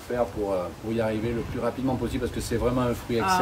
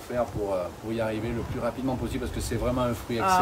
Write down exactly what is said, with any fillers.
faire pour, pour y arriver le plus rapidement possible parce que c'est vraiment un fruit excellent.